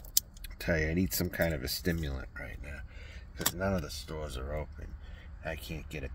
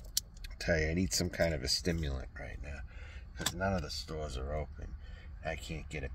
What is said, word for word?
I tell you, I need some kind of a stimulant right now because none of the stores are open. I can't get a